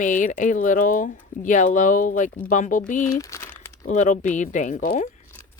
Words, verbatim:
made a little yellow like bumblebee little bead dangle.